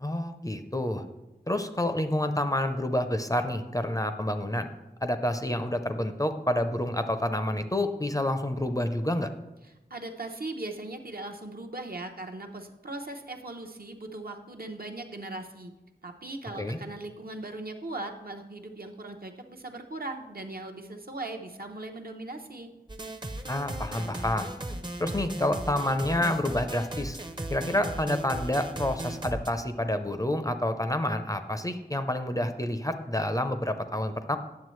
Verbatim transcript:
Oh gitu. Terus kalau lingkungan taman berubah besar nih karena pembangunan, adaptasi yang udah terbentuk pada burung atau tanaman itu bisa langsung berubah juga nggak? Adaptasi biasanya tidak langsung berubah ya, karena pos- proses evolusi butuh waktu dan banyak generasi. Tapi kalau Oke. tekanan lingkungan barunya kuat, makhluk hidup yang kurang cocok bisa berkurang, dan yang lebih sesuai bisa mulai mendominasi. Ah, paham paham. Terus nih, kalau tamannya berubah drastis, kira-kira tanda-tanda proses adaptasi pada burung atau tanaman apa sih yang paling mudah dilihat dalam beberapa tahun pertama?